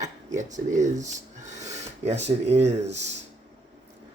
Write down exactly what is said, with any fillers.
Yes, it is. Yes, it is.